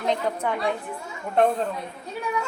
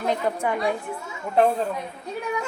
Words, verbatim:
Makeup चालू आहे.